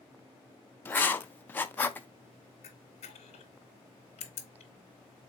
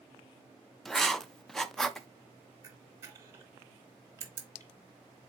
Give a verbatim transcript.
(no speech)